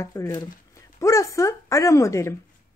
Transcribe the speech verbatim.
Görüyorum. Burası ara modelim.